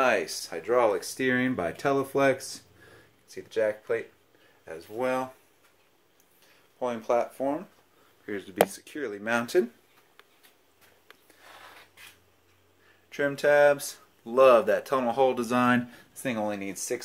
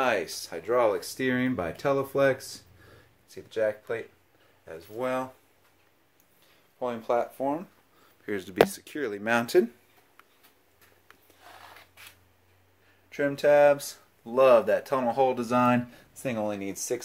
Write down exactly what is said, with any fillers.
Nice hydraulic steering by Teleflex. See the jack plate as well. Pulling platform appears to be securely mounted. Trim tabs. Love that tunnel hole design. This thing only needs six